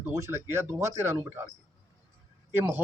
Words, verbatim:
ਦੋਸ਼ ਲੱਗੇ ਆ ਦੋਵਾਂ ਧਿਰਾਂ ਨੂੰ ਬਿਠਾ ਕੇ। ਇਹ